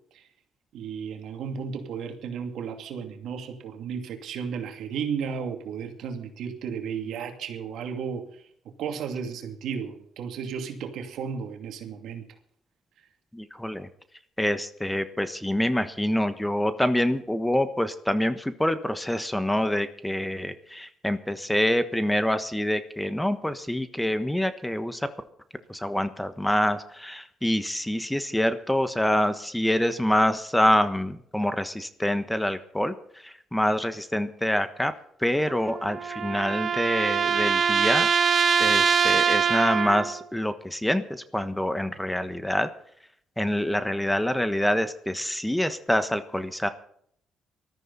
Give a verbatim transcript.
y en algún punto poder tener un colapso venenoso por una infección de la jeringa o poder transmitirte de V I H o algo o cosas de ese sentido. Entonces yo sí toqué fondo en ese momento. Híjole, este, pues sí, me imagino. Yo también hubo, pues también fui por el proceso, ¿no? De que empecé primero así de que, no, pues sí, que mira que usa porque pues aguantas más. Y sí, sí es cierto, o sea, si eres más am, como resistente al alcohol, más resistente acá, pero al final de- del día, este, es nada más lo que sientes, cuando en realidad, en la realidad, la realidad es que sí estás alcoholizado